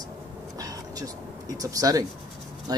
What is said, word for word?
just, it's upsetting.